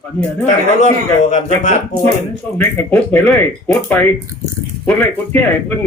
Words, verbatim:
ตอนนี้เด้อตั้งมาร่วมตัวกันสัมภาษณ์ปูต้องเด็กกดไปเลยกดไปกดเลยกดแก้เพิ่น